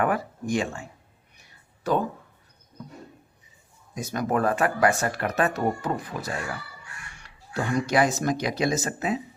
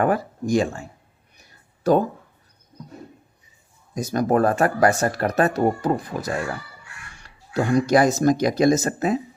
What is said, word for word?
बराबर ये लाइन। तो इसमें बोल रहा था बाइसेक्ट करता है तो वो प्रूफ हो जाएगा। तो हम क्या इसमें क्या क्या ले सकते हैं,